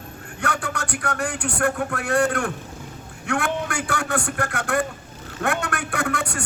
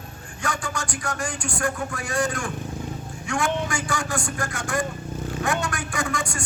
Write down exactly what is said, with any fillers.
E automaticamente o seu companheiro, e o homem torna-se pecador, o homem tornou-se